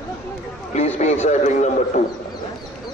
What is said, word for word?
Please be inside ring number two.